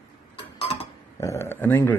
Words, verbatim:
uh, an English